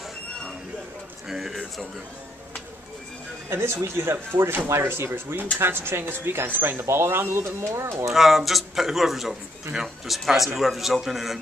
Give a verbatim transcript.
Um, and it, it felt good. And this week you have four different wide receivers. Were you concentrating this week on spreading the ball around a little bit more, or um, just whoever's open? Mm-hmm. You know, just pass it whoever's open, and then